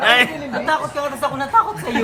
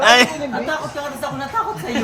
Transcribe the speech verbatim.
Natakot ka kasi ako natakot sa'yo.